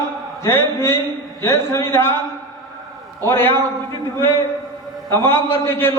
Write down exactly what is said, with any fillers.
जय भीम, जय संविधान। और यहाँ उपस्थित हुए तमाम वर्ग के